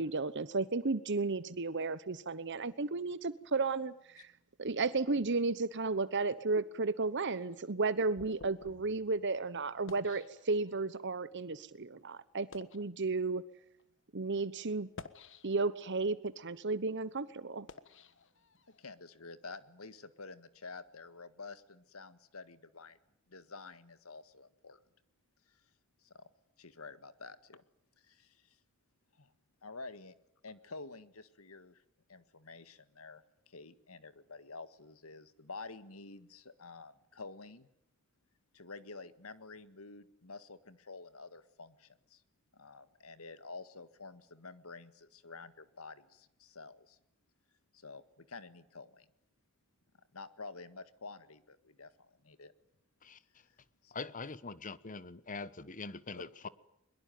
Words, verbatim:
due diligence. So I think we do need to be aware of who's funding it. I think we need to put on, I think we do need to kind of look at it through a critical lens, whether we agree with it or not, or whether it favors our industry or not. I think we do need to be okay potentially being uncomfortable. I can't disagree with that. And Lisa put in the chat there, robust and sound study design is also important. So she's right about that too. All righty, and choline, just for your information there, Kate, and everybody else's, is the body needs um, choline to regulate memory, mood, muscle control, and other functions. Um, and it also forms the membranes that surround your body's cells. So we kind of need choline. Uh, not probably in much quantity, but we definitely need it. I, I just want to jump in and add to the independent fun